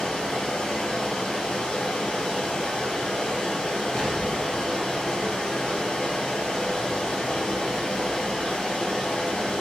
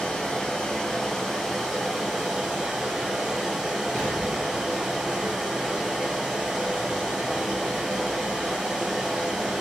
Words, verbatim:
(no speech)